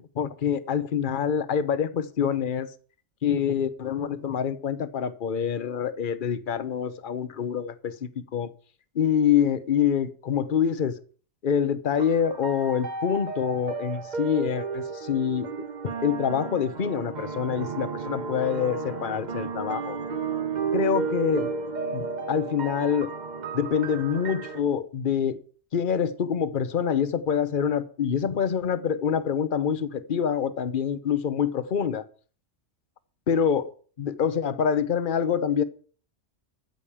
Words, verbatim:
porque al final hay varias cuestiones que debemos de tomar en cuenta para poder eh, dedicarnos a un rubro en específico. Y, y como tú dices, el detalle o el punto en sí es si el trabajo define a una persona y si la persona puede separarse del trabajo. Creo que al final depende mucho de quién eres tú como persona, y esa puede ser una, y esa puede ser una, una pregunta muy subjetiva o también incluso muy profunda. Pero, o sea, para dedicarme a algo también